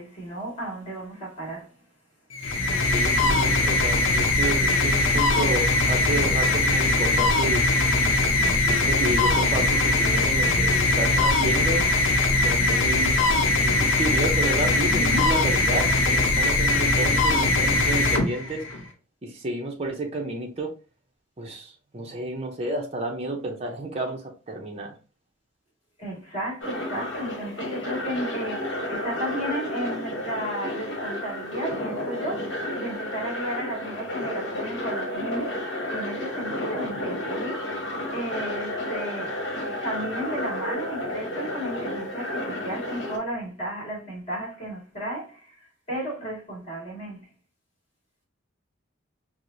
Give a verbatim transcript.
Si no, ¿a dónde vamos a parar? Y si seguimos por ese caminito, pues no sé, no sé, hasta da miedo pensar en que vamos a terminar. Exacto, exacto. Entonces yo creo que eh, está también en, en nuestra responsabilidad, pienso yo, de empezar a guiar a las nuevas generaciones, a los niños, en ese sentido, en que eh, se caminen de la mano y crecen con la inteligencia artificial, con toda la ventaja, las ventajas que nos trae, pero responsablemente.